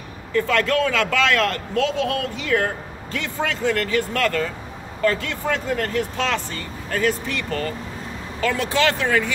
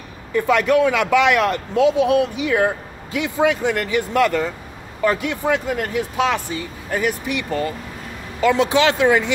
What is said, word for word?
if I go and I buy a mobile home here, Guy Franklin and his mother, or Guy Franklin and his posse and his people, or MacArthur and his